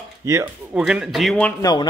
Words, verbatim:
Yeah, we're gonna, do you want, no, we're not.